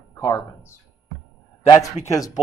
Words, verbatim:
carbons. That's because